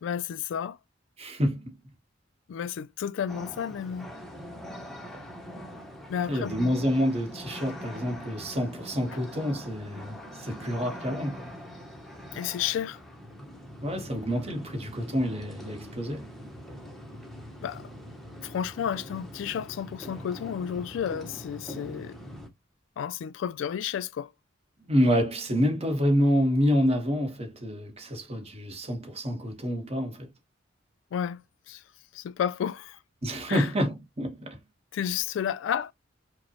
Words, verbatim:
Bah, c'est ça. Mais c'est totalement ça même. Mais Il y a après de bon moins en moins de t-shirts, par exemple, cent pour cent coton, c'est c'est plus rare qu'avant, quoi. Et c'est cher. Ouais, ça a augmenté, le prix du coton, il est il a explosé. Bah, franchement, acheter un t-shirt cent pour cent coton aujourd'hui, heu, c'est c'est hein, c'est une preuve de richesse, quoi. Mouais, puis c'est même pas vraiment mis en avant, en fait, heu, que ça soit du cent pour cent coton ou pas, en fait. Ouais, c c'est pas faux. Tu es juste là: «Ah!»